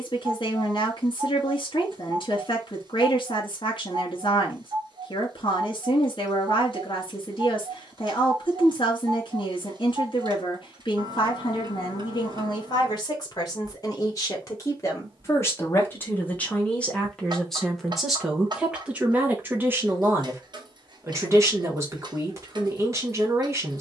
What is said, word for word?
because they were now considerably strengthened to effect with greater satisfaction their designs. Hereupon, as soon as they were arrived at Gracias a Dios, they all put themselves into canoes and entered the river, being five hundred men, leaving only five or six persons in each ship to keep them. First, the rectitude of the Chinese actors of San Francisco, who kept the dramatic tradition alive, a tradition that was bequeathed from the ancient generations.